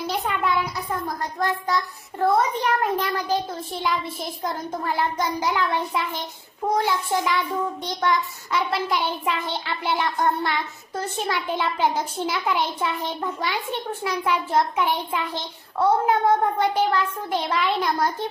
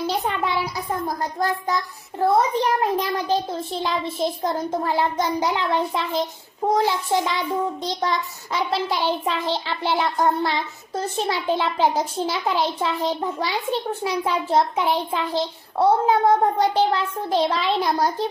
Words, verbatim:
साधारण असं महत्व असतं। रोज या महिन्यामध्ये तुळशीला विशेष करून तुम्हाला गंध लावायचा आहे, फूल, अक्षदा, धूप, दीप अर्पण करायचा आहे। आपल्याला अम्मा तुळशी मातेला प्रदक्षिणा करायची आहे, भगवान श्रीकृष्णांचा जप करायचा आहे। ओम नमो भगवते वासुदेवाय नमः।